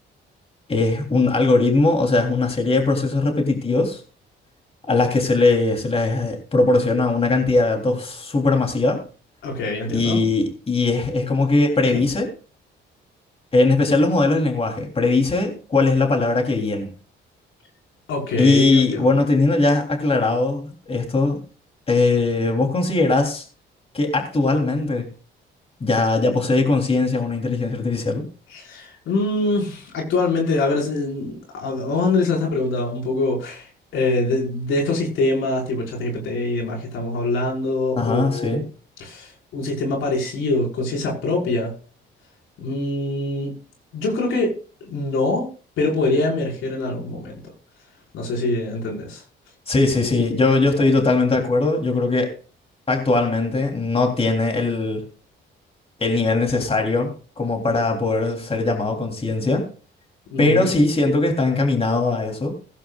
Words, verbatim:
Es un algoritmo, o sea, es una serie de procesos repetitivos a las que se le, se les proporciona una cantidad de datos supermasiva Ok, entiendo. y, y es, es como que predice, en especial los modelos de lenguaje, predice cuál es la palabra que viene. Ok, Y entiendo. bueno, teniendo ya aclarado esto, eh, ¿vos considerás que actualmente ya, ya posee conciencia una inteligencia artificial? Mm, actualmente, a ver, si- a- vamos a analizar esta pregunta un poco eh, de, de estos sistemas tipo ChatGPT y demás que estamos hablando, Ajá, o sí. un sistema parecido, conciencia propia. Mm, yo creo que no, pero podría emerger en algún momento. No sé si entendés. Sí, sí, sí, yo, yo estoy totalmente de acuerdo. Yo creo que actualmente no tiene el, el nivel necesario como para poder ser llamado conciencia, pero Ujú. sí siento que está encaminado a eso.